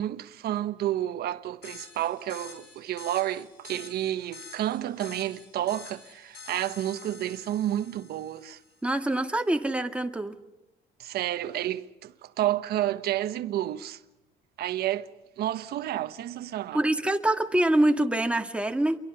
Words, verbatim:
muito fã do ator principal, que é o Hugh Laurie, que ele canta também, ele toca. Aí as músicas dele são muito boas. Nossa, eu não sabia que ele era cantor. Sério, ele t- toca jazz e blues. Aí é, nossa, surreal, Por sensacional. isso que ele toca piano muito bem na série, né?